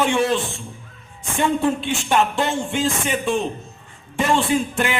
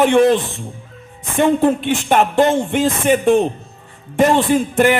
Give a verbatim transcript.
vitorioso, ser um conquistador, um vencedor. Deus entrega